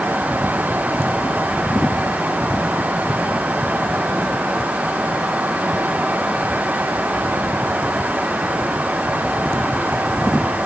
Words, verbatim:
(no speech)